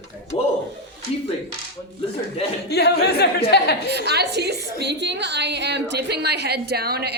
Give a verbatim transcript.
Whoa! Tiefling! Lizard dead! Yeah, lizard dead! As he's speaking, I am dipping my head down